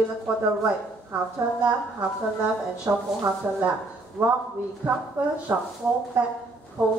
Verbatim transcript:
a quarter right, half turn left, half turn left, and shuffle, half turn left. Rock, recover, shuffle, back, hold.